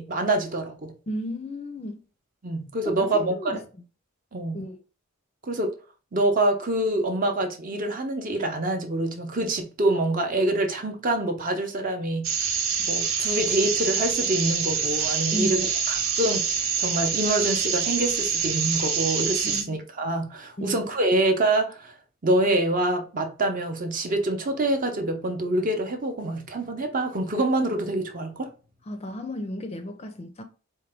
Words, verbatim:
많아지더라고. 음. 음. 그래서 너가 뭔가 어. 음. 그래서 너가 그 엄마가 지금 일을 하는지 일을 안 하는지 모르지만 그 집도 뭔가 애를 잠깐 뭐 봐줄 사람이 뭐 둘이 데이트를 할 수도 있는 거고 아니면 일을 가끔 정말 이머전시가 생겼을 수도 있는 거고 이럴 수 있으니까 우선 그 애가 너의 애와 맞다면 우선 집에 좀 초대해가지고 몇 번 놀게를 해보고 막 이렇게 한번 해봐. 그럼 그것만으로도 되게 좋아할걸? 아, 나 한번 용기 내볼까, 진짜?